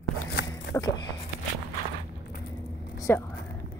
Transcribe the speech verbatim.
Okay. So,